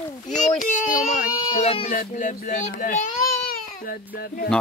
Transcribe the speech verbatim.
Yours, no mine. Blah, blah, blah, blah, blah. Blah, blah, blah.